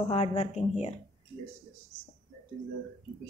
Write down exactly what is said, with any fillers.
hard working here. Yes, yes. So that is the key.